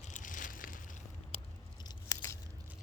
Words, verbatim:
(no speech)